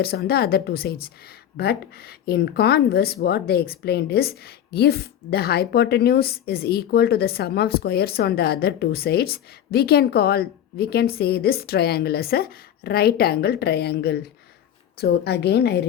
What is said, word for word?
on the other two sides. But in converse, what they explained is, if the hypotenuse is equal to the sum of squares on the other two sides, we can call, we can say this triangle as a right angle triangle. So again, I